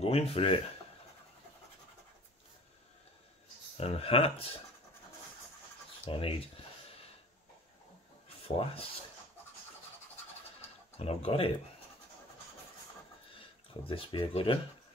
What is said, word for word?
Go in for it. And hat. So I need flask. And I've got it. Could this be a good one?